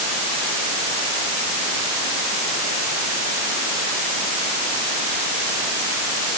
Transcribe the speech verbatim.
(no speech)